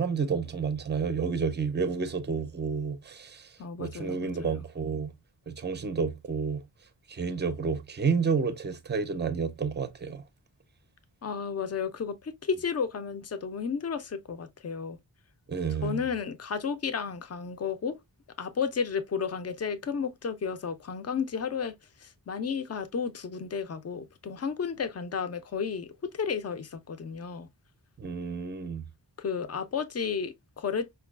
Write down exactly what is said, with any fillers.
사람들도 엄청 많잖아요. 여기저기 외국에서도 오고 아, 뭐 맞아요, 중국인도 맞아요. 많고 정신도 없고 개인적으로 개인적으로 제 스타일은 아니었던 것 같아요. 아, 맞아요. 그거 패키지로 가면 진짜 너무 힘들었을 것 같아요. 예, 저는 가족이랑 간 거고, 아버지를 보러 간 게 제일 큰 목적이어서 관광지 하루에 많이 가도 두 군데 가고, 보통 한 군데 간 다음에 거의 호텔에서 있었거든요. 음, 그 아버지 거래,